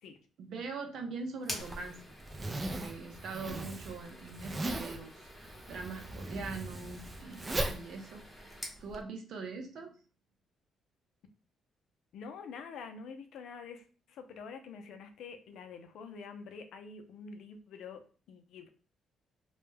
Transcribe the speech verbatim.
Sí. Veo también sobre romance. Eh, he estado mucho en, en esto de los dramas coreanos y, y eso. ¿Tú has visto de esto? No, nada, no he visto nada de eso, pero ahora que mencionaste la de los Juegos de Hambre, hay un libro y